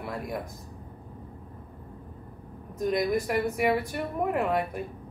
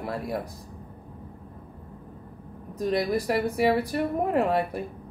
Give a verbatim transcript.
somebody else. Do they wish they was there with you? More than likely.